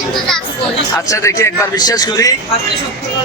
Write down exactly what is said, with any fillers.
আচ্ছা দেখি একবার বিশ্বাস করি।